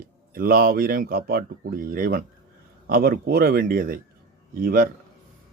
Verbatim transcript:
எல்லா உயிரையும் காப்பாற்றக்கூடிய இறைவன். அவர் கூற வேண்டியதை இவர்